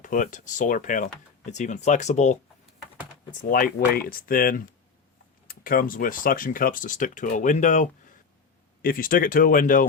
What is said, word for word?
put solar panel. It's even flexible, it's lightweight, it's thin, comes with suction cups to stick to a window. If you stick it to a window,